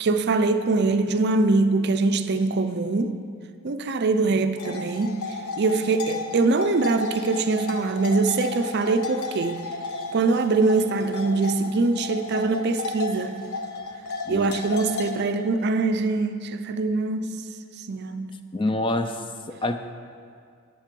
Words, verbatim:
que eu falei com ele de um amigo que a gente tem em comum, um cara aí do rap também, e eu fiquei, eu não lembrava o que, que eu tinha falado, mas eu sei que eu falei porque quando eu abri meu Instagram no dia seguinte, ele tava na pesquisa, e eu acho que eu mostrei pra ele, ai gente, eu falei, nossa senhora. Nossa, ai...